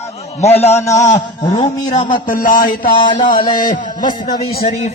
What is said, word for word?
मौलाना रूमी रहमतुल्लाहि ताला अलैह मसनवी शरीफ